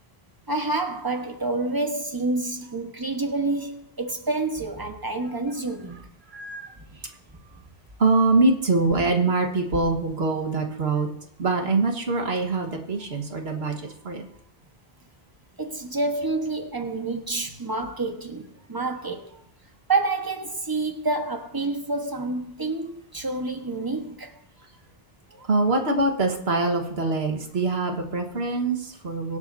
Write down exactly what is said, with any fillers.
I have, but it always seems incredibly expensive and time consuming. Uh, me too. I admire people who go that route, but I'm not sure I have the patience or the budget for it. It's definitely a niche marketing market, but I can see the appeal for something truly unique. Uh, what about the style of the legs? Do you have a preference for